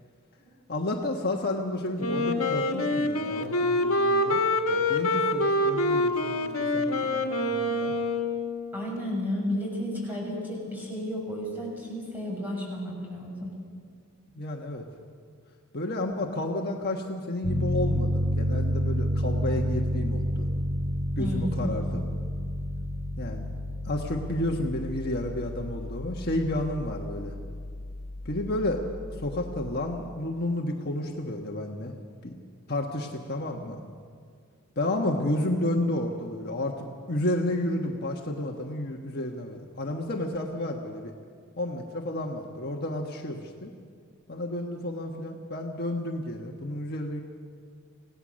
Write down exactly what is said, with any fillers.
Allah'tan sağ salim ulaşabildim. Aynen ya. Milletin hiç kaybedecek bir şeyi yok. O yüzden kimseye bulaşmamak lazım. Yani evet. Böyle ama kavgadan kaçtım senin gibi olmadı. Genelde böyle kavgaya girdiğim oldu. Gözümü karardı. Yani az çok biliyorsun benim iri yarı bir adam olduğumu. Şey bir anım var böyle. Biri böyle sokakta lan lunlu bir konuştu böyle benimle. Bir tartıştık, tamam mı? Ben ama gözüm döndü orada böyle. Artık üzerine yürüdüm. Başladım adamın üzerine böyle. Aramızda mesafe var böyle bir on metre falan vardır. Oradan atışıyoruz işte. Bana döndü falan filan. Ben döndüm geri. Bunun üzerine